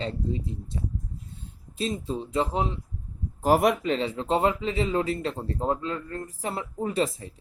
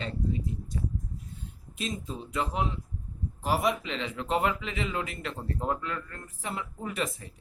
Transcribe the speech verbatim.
এক দুই তিন চার। কিন্তু যখন কভার প্লেট আসবে, কভার প্লেটের লোডিংটা কোন দিকে? কভার প্লেটের লোডিং হচ্ছে আমার উল্টা সাইডে।